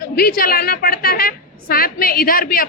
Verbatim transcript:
भी चलाना पड़ता है, साथ में इधर भी